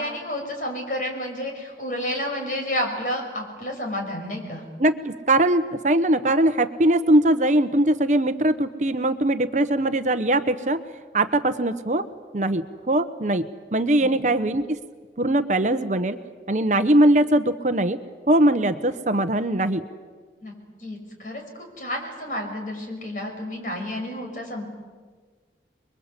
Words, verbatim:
आणि होचं समीकरण म्हणजे उरलेलं म्हणजे जे आपलं आपलं समाधान नाही का? नक्कीच. कारण सांगितलं ना, कारण हॅपीनेस तुमचा जाईन, तुमचे सगळे मित्र तुटतील, मग तुम्ही डिप्रेशनमध्ये जाल यापेक्षा आतापासूनच हो, नाही, हो, नाही. म्हणजे याने काय होईल, की स पूर्ण बॅलन्स बनेल आणि नाही म्हणल्याचं दुःख नाही, हो म्हणल्याचं समाधान नाही. नक्कीच. खरंच खूप छान असं मार्गदर्शन केलं तुम्ही नाही आणि होचा